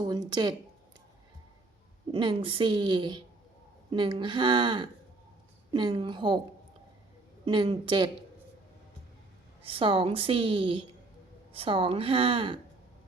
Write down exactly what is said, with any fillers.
ศูนย์เจ็ด หนึ่งสี่ หนึ่งห้า หนึ่งหก หนึ่งเจ็ด สองสี่ สองห้า